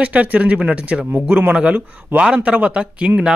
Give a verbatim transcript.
star Chiranjeevi నటించిన ముగ్గురు మొనగాలు వారం తర్వాత కింగ్